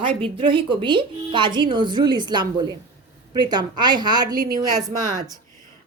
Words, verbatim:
হয় বিদ্রোহী কবি কাজী নজরুল ইসলাম বলে। Pritam, I hardly new as much.